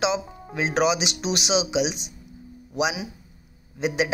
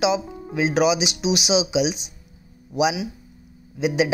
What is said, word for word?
top we'll draw these two circles, one with the